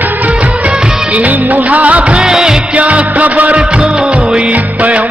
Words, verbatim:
मुहाबे क्या खबर कोई